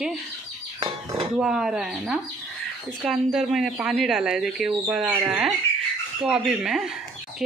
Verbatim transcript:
धुआं आ रहा है ना, इसका अंदर मैंने पानी डाला है, देखिए उबल आ रहा है। तो अभी मैं